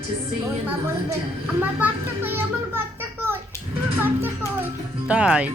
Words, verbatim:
আমার বাচ্চা কই আমার বাচ্চা কই আমার বাচ্চা কই তাই